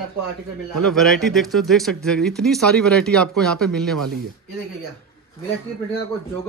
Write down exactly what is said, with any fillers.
आपको आर्टिकल मिलना मतलब वैरायटी देखते हो देख सकते हैं, इतनी सारी वैरायटी आपको यहाँ पे मिलने वाली है। ये देखिए क्या वैरायटी आपको